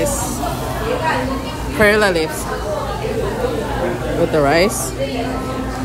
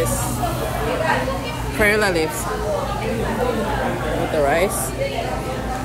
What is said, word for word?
Prayer leaves with the rice.